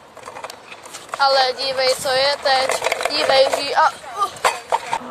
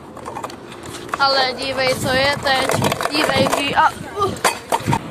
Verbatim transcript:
Ale dívej, co je teď. Dívej, ví a... Uh.